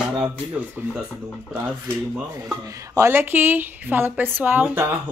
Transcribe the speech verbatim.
Maravilhoso, pra mim tá sendo um prazer e uma honra. Olha aqui, fala pessoal. Muita